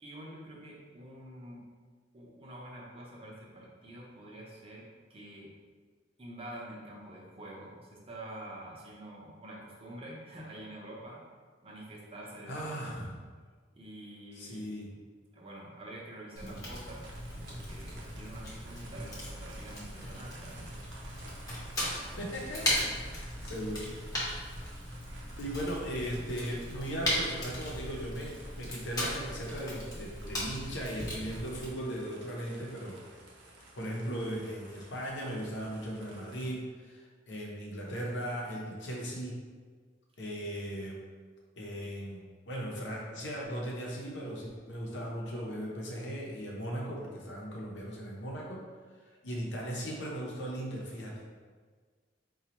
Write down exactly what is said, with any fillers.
Igual creo que un- u- una buena respuesta para ese partido podría ser que invadan el campo de juego. Se está haciendo una costumbre ahí en Europa manifestarse de esa forma. Ah, Y sí. bueno, habría que revisar las cosas porque si es una costumbre, tal vez hasta podríamos empezar a aplicar. Seguro. Y bueno, este, muy a personal, como te digo, yo me, me quité la camiseta de, de, de hincha y aquí viendo el fútbol desde otra lente, pero por ejemplo en España me gustaba mucho el Real Madrid, en Inglaterra el Chelsea, eh, en, bueno, en Francia no tenía así, pero sí me gustaba mucho ver el P S G y el Mónaco porque estaban colombianos en el Mónaco, y en Italia siempre me gustó el Inter, fíjate.